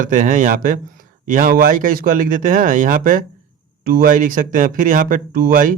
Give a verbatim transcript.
करते हैं यहाँ पे, यहाँ वाई का स्क्वायर लिख देते हैं, यहाँ पे टू वाई लिख सकते हैं, फिर यहाँ पे टू वाई